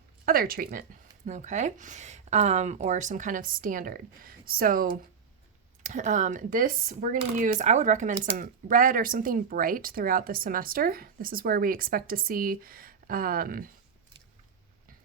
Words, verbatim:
other treatment, okay, um, or some kind of standard. So um, this we're going to use, I would recommend some red or something bright throughout the semester. This is where we expect to see um,